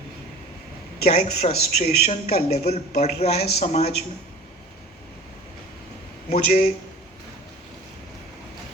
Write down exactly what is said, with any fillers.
क्या एक फ्रस्ट्रेशन का लेवल बढ़ रहा है समाज में? मुझे